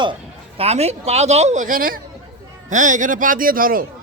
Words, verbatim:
আমি পা দাও এখানে, হ্যাঁ এখানে পা দিয়ে ধরো।